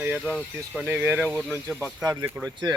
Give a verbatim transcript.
ఎర్రను తీసుకొని వేరే ఊరు నుంచి భక్తాదులు ఇక్కడ వచ్చి